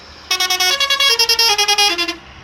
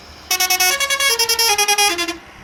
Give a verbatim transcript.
(no speech)